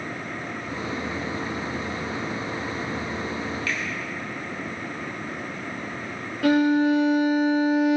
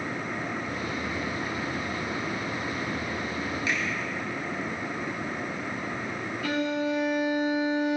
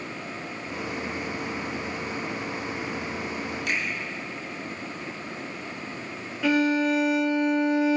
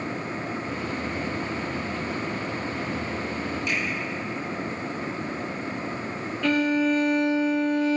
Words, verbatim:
(no speech)